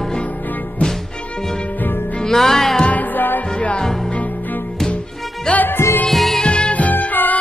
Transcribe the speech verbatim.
My eyes are dry. The tears